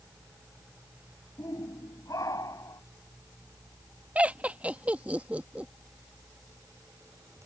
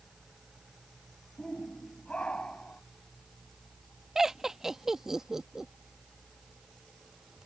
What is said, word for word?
(no speech)